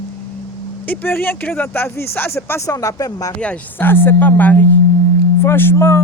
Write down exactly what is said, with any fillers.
Il ne peut rien créer dans ta vie. Ça, ce n'est pas ça qu'on appelle mariage. Ça, ce n'est pas mari. Franchement,